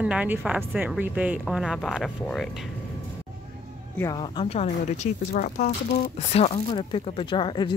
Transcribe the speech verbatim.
ninety-five cent rebate on Ibotta for it. Y'all, I'm trying to go the cheapest route possible, so I'm gonna pick up a jar of